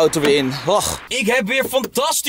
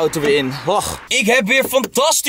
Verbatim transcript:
auto weer in. Och, ik heb weer fantastisch